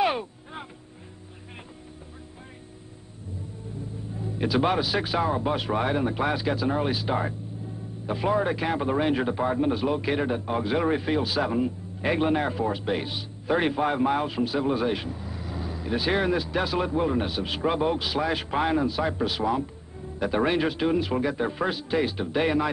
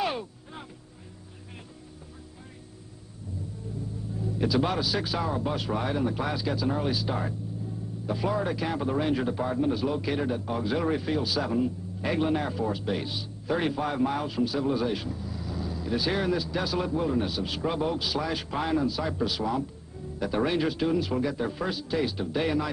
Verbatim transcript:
It's about a six-hour bus ride, and the class gets an early start. The Florida camp of the Ranger Department is located at Auxiliary Field seven, Eglin Air Force Base, thirty-five miles from civilization. It is here in this desolate wilderness of scrub oak, slash pine, and cypress swamp that the Ranger students will get their first taste of day and night